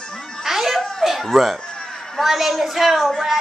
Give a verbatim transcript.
I am Phil. Rap. My name is Harold.